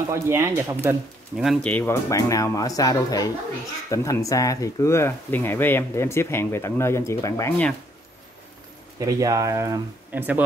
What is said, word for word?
có giá và thông tin. Những anh chị và các bạn nào mà ở xa đô thị, tỉnh thành xa thì cứ liên hệ với em để em ship hàng về tận nơi cho anh chị các bạn bán nha. Thì bây giờ em sẽ bơm